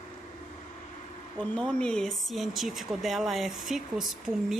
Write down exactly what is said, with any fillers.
O nome científico dela é Ficus pumila.